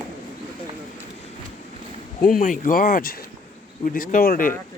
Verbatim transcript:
Oh my god, we discovered it.